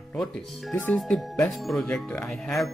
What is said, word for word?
Notice, this is the best projector I have